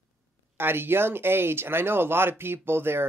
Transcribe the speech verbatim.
at a young age, and I know a lot of people, they're